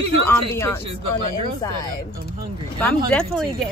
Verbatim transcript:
cute ambiance pictures, on the inside. I'm hungry. I'm, I'm hungry definitely too. getting